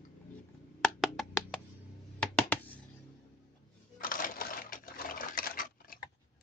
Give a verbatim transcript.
(no speech)